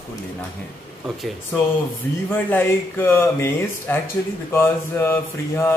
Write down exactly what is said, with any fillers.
लेना है. Okay. So we were like uh, amazed actually because uh, Freya